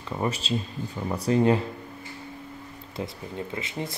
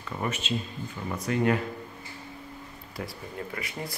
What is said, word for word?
ciekawości, informacyjnie. To jest pewnie prysznic.